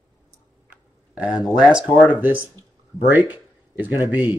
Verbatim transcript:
And the last card of this break is going to be